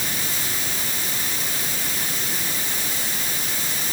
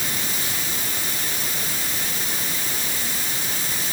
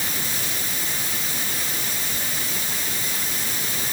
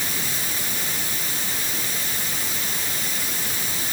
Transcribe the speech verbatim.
(no speech)